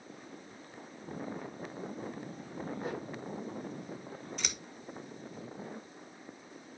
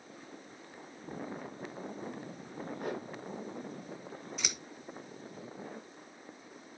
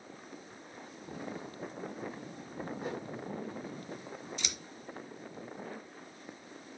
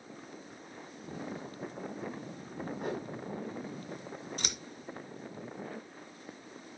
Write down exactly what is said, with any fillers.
(no speech)